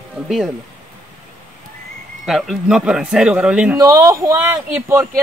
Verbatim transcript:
Olvídelo. Pero, no, pero en serio, Carolina. No, Juan, ¿y por qué